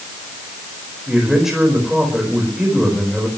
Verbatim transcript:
The adventure and the prophet would either of them have